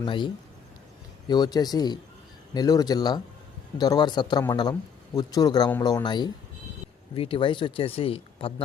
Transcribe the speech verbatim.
ఉన్నాయి. ఇవి వచ్చేసి నెల్లూరు జిల్లా దొరవారి సత్రం మండలం ఉచ్చూరు గ్రామంలో ఉన్నాయి. వీటి వయసు వచ్చేసి పద్నాలుగు